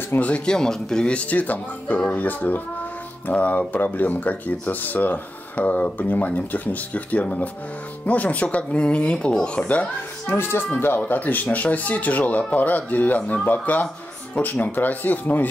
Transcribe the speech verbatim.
На английском языке можно перевести, там, если э, проблемы какие-то с э, пониманием технических терминов. Ну, в общем, все как бы неплохо, да. Ну, естественно, да, вот отличное шасси, тяжелый аппарат, деревянные бока. Очень он красив. Ну,